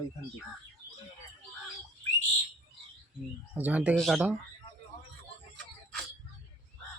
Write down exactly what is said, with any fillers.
এখান থেকে জয়েন্ট থেকে কাটো।